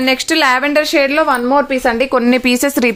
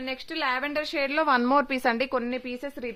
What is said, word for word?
Next lavender shade లో one more piece అండి. కొన్ని పీసెస్